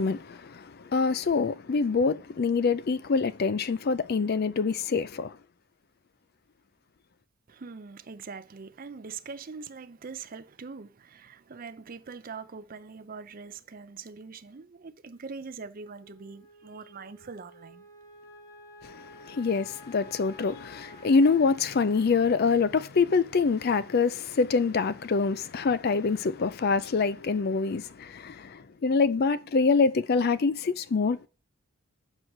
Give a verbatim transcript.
Women. Uh, so we both needed equal attention for the internet to be safer. Hmm, exactly. And discussions like this help too. When people talk openly about risk and solution, it encourages everyone to be more mindful online. Yes, that's so true. You know what's funny here? A lot of people think hackers sit in dark rooms typing super fast like in movies. You know, like, but real ethical hacking seems more